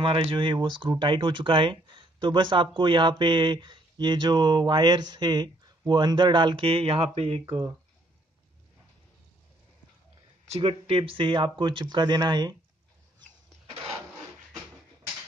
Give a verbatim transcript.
हमारा जो है वो स्क्रू टाइट हो चुका है। तो बस आपको यहाँ पे ये जो वायर्स है वो अंदर डाल के यहाँ पे एक चिकट टेप से आपको चिपका देना है।